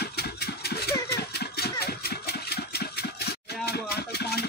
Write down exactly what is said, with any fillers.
(no speech)